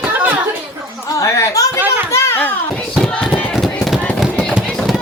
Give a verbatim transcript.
Okay.